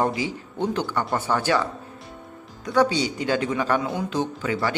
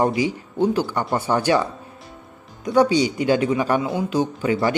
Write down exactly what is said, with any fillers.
Saudi untuk apa saja, tetapi tidak digunakan untuk pribadi.